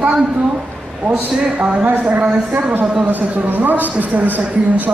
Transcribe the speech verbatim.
Tanto, hoxe, ademais de agradecervos a todas e todos vós que estedes aquí un